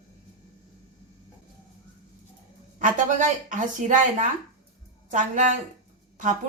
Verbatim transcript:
आता बघा हा शिरा आहे ना चांगला थापून